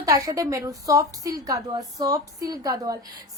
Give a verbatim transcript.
তার সাথে maroon soft silk Gadwal, soft silk Gadwal,